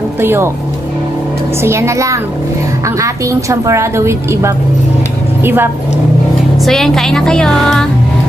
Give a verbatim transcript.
tuyo. So, yan na lang ang ating champorado with evap. Evap. So, yan. Kain na kayo.